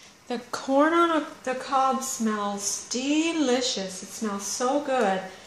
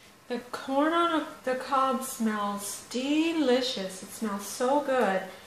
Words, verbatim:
The corn on a, the cob smells delicious. It smells so good.